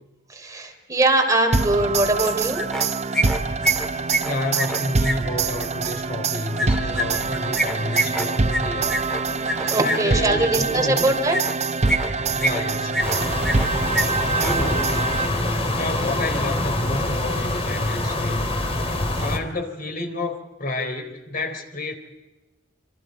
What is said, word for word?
Yeah, I'm good. What about you? Yeah, I was thinking about our today's topic, which is about early childhood study in India. Can you Okay, tell shall we me discuss about about that? it? Yeah, yeah, sure. Yeah, what I love the most about Independence Day and the feeling of pride that spread